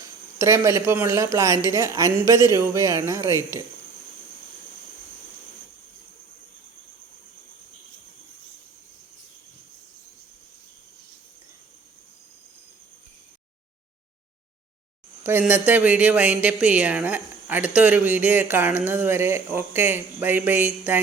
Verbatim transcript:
ഇത്രയും വലിപ്പമുള്ള പ്ലാന്റിന് അൻപത് രൂപയാണ് റേറ്റ്. അപ്പോൾ ഇന്നത്തെ വീഡിയോ വൈൻഡപ്പ് ചെയ്യാണ്. അടുത്ത ഒരു വീഡിയോ കാണുന്നത് വരെ ഓക്കെ, ബൈ ബൈ, താങ്ക്